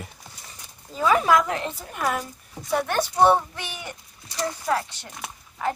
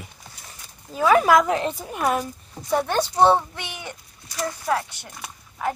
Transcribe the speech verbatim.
Your mother isn't home, so this will be perfection.